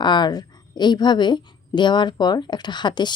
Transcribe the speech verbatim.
আর এইভাবে দেওয়ার পর একটা হাতের